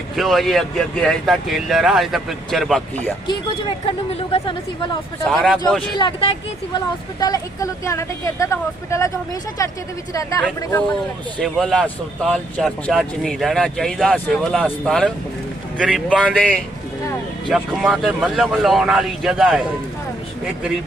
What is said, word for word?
ਕਿਉਂ ਅਜੇ ਅੱਗੇ ਅੱਗੇ ਹਜੇ ਤਾਂ ਟੇਲਰ ਆ, ਹਜੇ ਤਾਂ ਪਿਕਚਰ ਬਾਕੀ ਆ। ਕੀ ਕੁਝ ਵੇਖਣ ਨੂੰ ਮਿਲੂਗਾ ਸਾਨੂੰ ਸਿਵਲ ਹਸਪੀਟਲ ਸਾਰਾ ਜੋ ਕਿ ਲੱਗਦਾ ਹੈ ਕਿ ਸਿਵਲ ਹਸਪੀਟਲ ਇੱਕ ਲੁਧਿਆਣਾ ਤੇ ਕਿੱਦਾਂ ਦਾ ਹਸਪੀਟਲ ਹੈ ਜੋ ਹਮੇਸ਼ਾ ਚਰਚੇ ਦੇ ਵਿੱਚ ਰਹਿੰਦਾ ਆਪਣੇ ਕੰਮਾਂ ਨੂੰ ਲੈ ਕੇ। ਸਿਵਲ ਹਸਪਤਾਲ ਚਰਚਾ 'ਚ ਨਹੀਂ ਰਹਿਣਾ ਚਾਹੀਦਾ। ਸਿਵਲ ਹਸਪਤਾਲ ਗਰੀਬਾਂ ਦੇ ਜ਼ਖਮਾਂ ਤੇ ਮੱਲਮ ਲਾਉਣ ਵਾਲੀ ਜਗ੍ਹਾ ਹੈ। ਇਹ ਗਰੀਬ